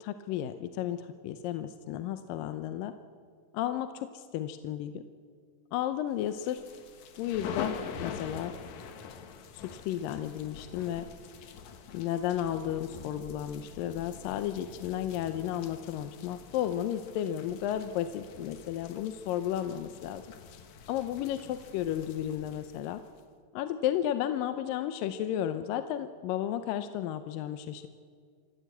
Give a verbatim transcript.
takviye, vitamin takviyesi en basitinden hastalandığında almak çok istemiştim bir gün. Aldım diye sırf bu yüzden mesela suçlu ilan edilmiştim ve neden aldığım sorgulanmıştı ve ben sadece içimden geldiğini anlatamamıştım. Hasta olmamı istemiyorum. Bu kadar basit bir mesele. Yani bunun sorgulanmaması lazım. Ama bu bile çok görüldü birinde mesela. Artık dedim ki ben ne yapacağımı şaşırıyorum. Zaten babama karşı da ne yapacağımı şaşırıyorum.